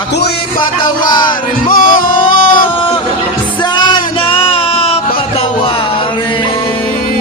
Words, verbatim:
Ako'y patawarin mo, sana patawarin.